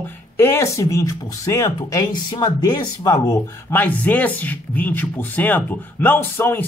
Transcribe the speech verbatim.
Esse vinte por cento é em cima desse valor, mas esses vinte por cento não são em